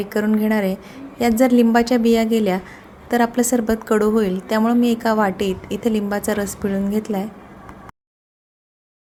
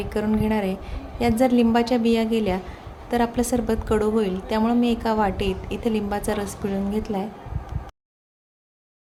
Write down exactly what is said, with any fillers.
करून घेणार आहे। यात जर लिंबाच्या बिया गेल्या तर आपलं सरबत कडू होईल, त्यामुळे मी एका वाटीत इथे लिंबाचा रस पिळून घेतला आहे।